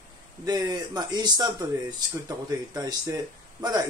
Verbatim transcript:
で、まあ、インスタントで作ったことに対してまだ